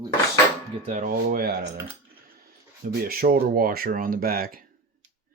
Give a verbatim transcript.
loose. Get that all the way out of there. There'll be a shoulder washer on the back.